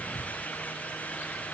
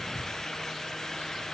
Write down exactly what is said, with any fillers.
(no speech)